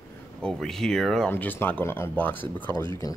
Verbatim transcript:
over here. I'm just not going to unbox it because you can